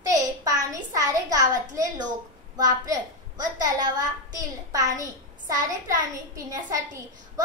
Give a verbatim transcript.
ते पाणी सारे गावातले लोक वापरत व तलावातील पाणी सारे प्राणी पिण्यासाठी व